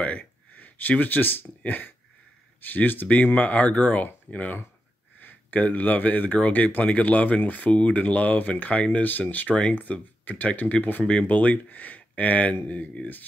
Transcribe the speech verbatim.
way. She was just, she used to be my, our girl, you know. Good love it. The girl gave plenty good love and food and love and kindness and strength of protecting people from being bullied. And